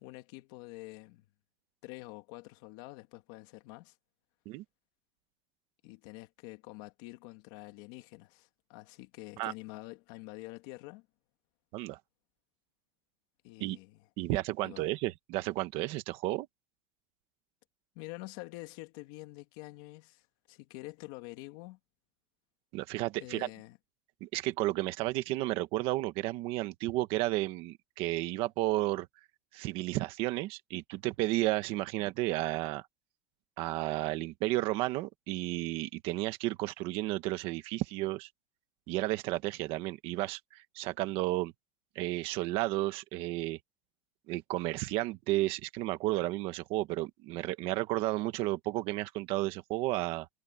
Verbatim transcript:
un equipo de tres o cuatro soldados, después pueden ser más, ¿Mm? y tenés que combatir contra alienígenas. Así que, que Ah, han invadido, han invadido la Tierra anda. ¿Y, y, y de hace y cuánto bueno. es? es- ¿De hace cuánto es este juego? Mira, no sabría decirte bien de qué año es. Si querés te lo averiguo. No, fíjate, fíjate, Eh, es que con lo que me estabas diciendo me recuerda a uno que era muy antiguo, que era de mm, que iba por civilizaciones y tú te pedías, imagínate, a, al Imperio Romano y, y tenías que ir construyéndote los edificios y era de estrategia también. Ibas sacando eh, soldados, eh, eh, comerciantes, es que no me acuerdo ahora mismo de ese juego, pero me, re- me ha recordado mucho lo poco que me has contado de ese juego a,